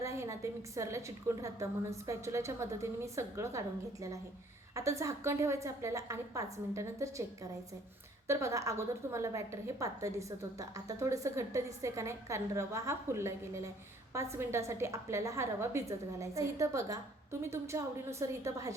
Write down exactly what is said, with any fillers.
आहे ना ते मिक्सरला चिटकून राहतं, म्हणून स्पॅच्युलाच्या मदतीने मी सगळं काढून घेतलेलं आहे. आता झाकण ठेवायचं आपल्याला आणि पाच मिनिटानंतर चेक करायचं आहे. तर बघा, अगोदर तुम्हाला बॅटर हे पातळ दिसत होतं, आता थोडंसं घट्ट दिसतंय का नाही, कारण रवा हा फुलला गेलेला आहे. पाच मिनिटासाठी आपल्याला हा रवा भिजत घालायचा. इथं बघा, तुम्ही तुमच्या आवडीनुसार इथं भाजी